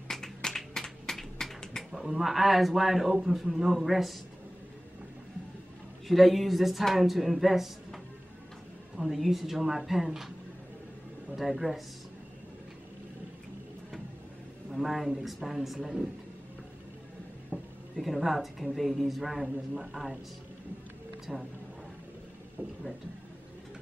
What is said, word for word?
But with my eyes wide open from no rest, should I use this time to invest on the usage of my pen or digress? My mind expands left, thinking of how to convey these rhymes as my eyes turn red.